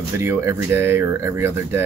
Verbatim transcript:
video every day or every other day.